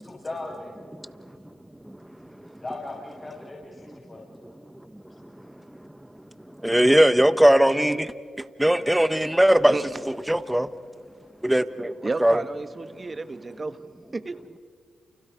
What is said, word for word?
Да, y'all got me after that. It's sixty bucks. Yeah, yeah, your car don't even, it don't, it don't even matter about sixty foot with your car. With that, your car don't even switch gear, that bitch just go.